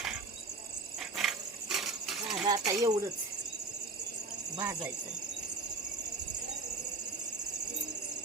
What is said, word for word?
झालं आता एवढंच भाजायचं.